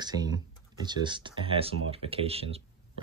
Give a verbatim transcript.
sixteen. It just it has some modifications